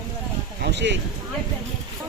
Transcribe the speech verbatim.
मावशी